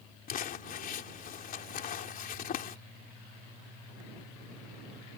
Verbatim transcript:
(no speech)